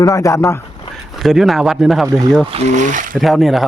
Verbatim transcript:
น้อยจัดเนาะเกิดอยู่หน้าวัดนี่นะครับเดี๋ยวอยู่แถวนี้แหละครับ